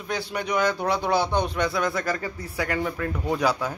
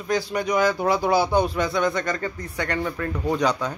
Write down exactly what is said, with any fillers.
Face में जो है थोड़ा थोड़ा होता है, उस वैसे वैसे करके तीस सेकंड में प्रिंट हो जाता है।